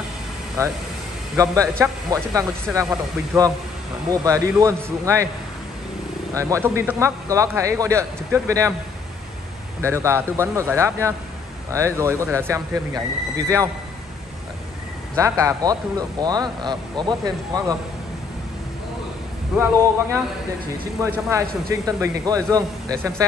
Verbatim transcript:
Đấy. Gầm bệ chắc, mọi chức năng của chiếc xe đang hoạt động bình thường. Đấy, mua về đi luôn, sử dụng ngay. Đấy, mọi thông tin thắc mắc các bác hãy gọi điện trực tiếp bên em để được uh, tư vấn và giải đáp nhá. Đấy, rồi có thể là xem thêm hình ảnh của video. Đấy. Giá cả có thương lượng, có uh, có bớt thêm quá được. Cứ alo các bác nhá. Địa chỉ chín mươi chấm hai Trường Trinh, Tân Bình, thành phố Hải Dương để xem xe.